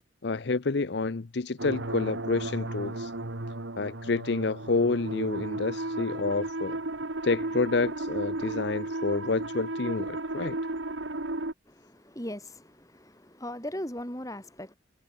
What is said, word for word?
uh, heavily on digital collaboration tools, uh, creating a whole new industry of uh, tech products uh, designed for virtual teamwork, right? Yes, uh, there is one more aspect.